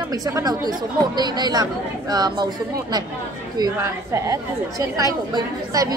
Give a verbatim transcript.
Mình sẽ bắt đầu từ số một đi. Đây là uh, màu số một này. Thủy Hoàng sẽ thử trên tay của mình. Tại vì